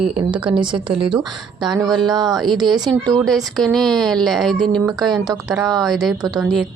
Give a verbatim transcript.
ఎందుకనేసి తెలీదు. దానివల్ల ఇది వేసిన టూ డేస్కే ఇది నిమ్మకాయ అంతా ఒక తర ఇదైపోతుంది.